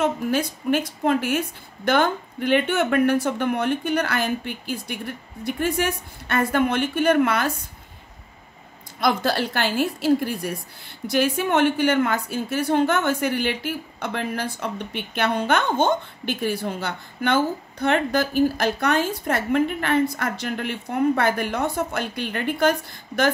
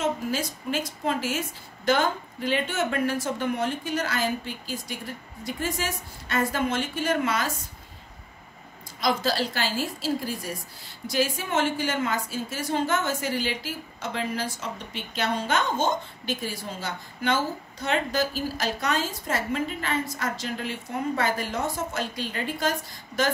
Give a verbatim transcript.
next next point is the relative abundance of the molecular ion peak is decreases as the molecular mass of the alkyne is increases. जैसे molecular mass increase होगा वैसे relative abundance of the peak क्या होगा, वो decrease होगा. Now third, the in alkynes fragmented ions are generally formed by the loss of alkyl radicals. Thus